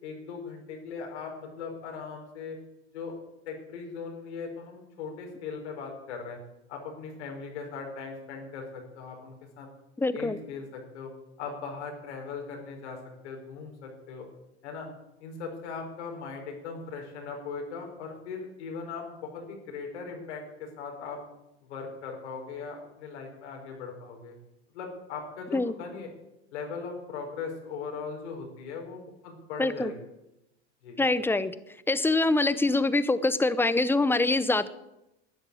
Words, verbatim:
एक दो घंटे के लिए आप मतलब आराम से जो टेक फ्री ज़ोन ये तो हम छोटे स्केल पे बात कर रहे हैं। आप अपनी फैमिली के साथ टाइम स्पेंड कर सकते हो, आप उनके साथ गेम्स बिल्कुल। खेल सकते हो, आप बाहर ट्रैवल करने जा सकते हो, घूम सकते हो, है ना? इन सब से आपका माइंड एकदम फ्रेशन अप होएगा और फिर इवन आप बहुत ही ग्रेटर इम्पैक्ट के साथ आप वर्क कर पाओगे या अपनी लाइफ में आगे बढ़ पाओगे। मतलब आपका जो हुँ, होता नहीं है, लेवल ऑफ प्रोग्रेस ओवरऑल जो होती है, वो बहुत बढ़ बिल्कुल। जाएगी। जी। Right, right. इससे जो है हम अलग चीज़ों पे भी फ़ोकस कर पाएँगे जो हमारे लिए ज़्यादा